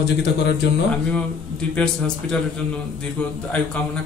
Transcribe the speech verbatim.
সহযোগিতা করার জন্য আমিও ডিপিআরসি হসপিটালের জন্য দীর্ঘ আয়ু কামনা